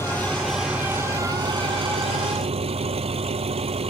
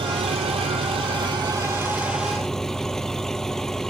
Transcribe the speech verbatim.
(no speech)